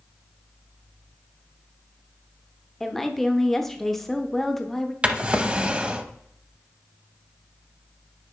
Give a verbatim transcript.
It might be only yesterday, so well do I remember.